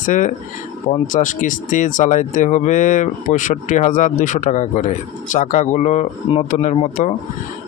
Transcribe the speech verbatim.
পঞ্চাশ কিস্তি চালাইতে হবে পঁয়ষট্টি হাজার দুশো টাকা করে। চাকাগুলো নতুনের মতো,